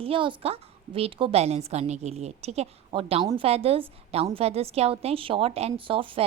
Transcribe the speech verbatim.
लिया उसका वेट को बैलेंस करने के लिए, ठीक है। और डाउन फेदर्स, डाउन फेदर्स क्या होते हैं, शॉर्ट एंड सॉफ्ट